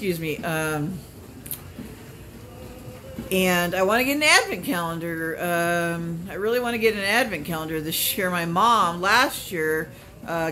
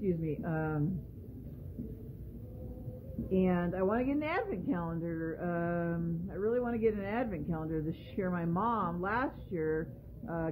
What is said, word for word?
excuse me, um, and I want to get an advent calendar. Um, I really want to get an advent calendar this year. My mom last year uh,